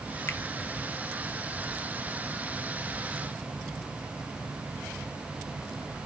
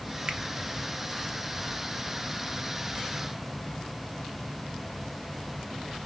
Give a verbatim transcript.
(no speech)